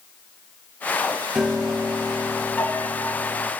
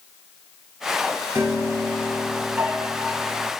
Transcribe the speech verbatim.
(no speech)